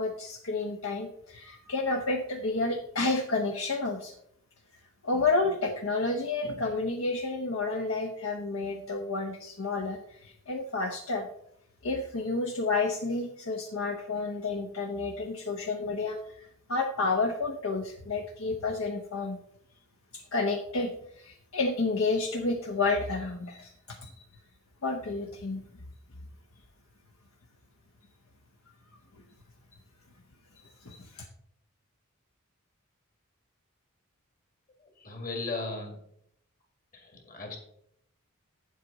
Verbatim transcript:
much screen time can affect real life connection also. Overall, technology and communication in modern life have made the world smaller and faster. If used wisely, so smartphone, the internet, and social media are powerful tools that keep us informed, connected, and engaged with world around us. What do you think? Well, uh,